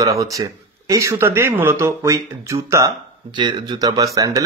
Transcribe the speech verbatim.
করা হচ্ছে। এই সুতা দিয়ে মূলত ওই জুতা যে জুতা বা স্যান্ডেল